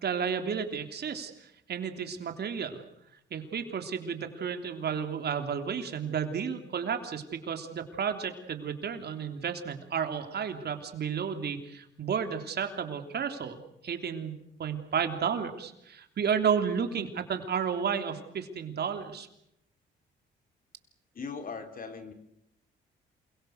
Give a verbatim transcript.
The liability exists and it is material. If we proceed with the current evalu- uh, valuation, the deal collapses because the projected return on investment R O I drops below the board acceptable threshold, eighteen point five dollars. We are now looking at an R O I of fifteen dollars. You are telling